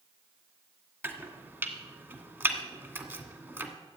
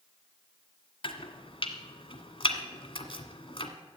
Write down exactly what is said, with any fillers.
(no speech)